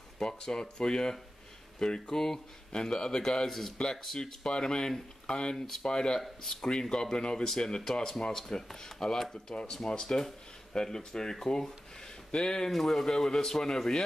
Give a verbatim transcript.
box art for you. Very cool. And the other guys is Black Suit Spider-Man, Iron Spider, Green Goblin obviously, and the Taskmaster. I like the Taskmaster. That looks very cool. Then we'll go with this one over here.